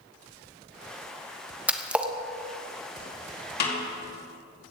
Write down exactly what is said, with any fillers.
(no speech)